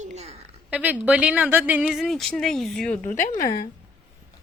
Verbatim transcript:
Evet, balina da denizin içinde yüzüyordu değil mi?